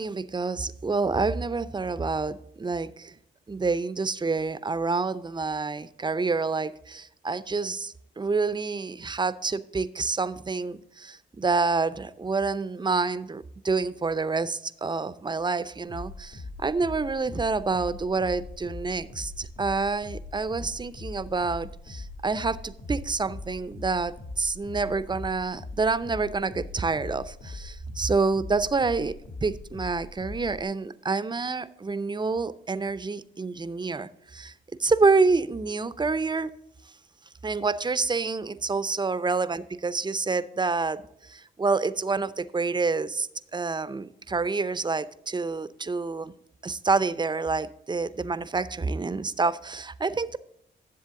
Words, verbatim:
Because, well, I've never thought about like the industry around my career. Like, I just really had to pick something that wouldn't mind doing for the rest of my life, you know. I've never really thought about what I do next. I I was thinking about I have to pick something that's never gonna that I'm never gonna get tired of. So that's why I picked my career, and I'm a renewable energy engineer. It's a very new career, and what you're saying it's also relevant because you said that, well, it's one of the greatest um, careers, like to to study there, like the the manufacturing and stuff. I think